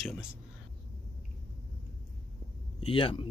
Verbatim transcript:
Y ya.